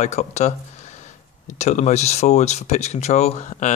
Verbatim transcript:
helicopter. Tilt the motors forwards for pitch control and